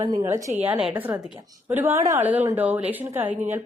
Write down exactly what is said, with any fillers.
നിങ്ങൾ ചെയ്യാനായിട്ട് ശ്രദ്ധിക്കാം. ഒരുപാട് ആളുകളുണ്ട് ഓവുലേഷൻ കഴിഞ്ഞ് കഴിഞ്ഞാൽ